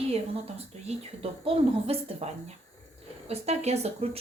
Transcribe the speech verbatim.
і воно там стоїть до повного вистивання. Ось так я закручую